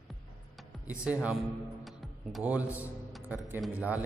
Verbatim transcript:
इसे हम घोल करके मिला लें।